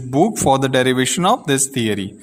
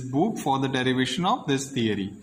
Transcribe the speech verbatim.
book for the derivation of this theory.